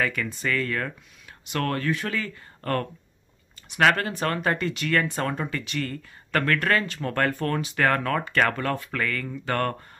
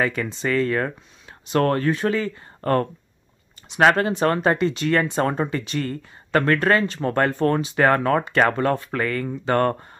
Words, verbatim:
I can say here. So usually uh, Snapdragon seven thirty G and seven twenty G, the mid-range mobile phones, they are not capable of playing the